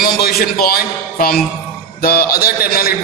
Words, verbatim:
minimum position point. From the other terminal it